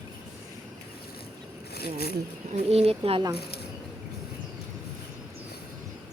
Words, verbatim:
Yan. Ang init nga lang.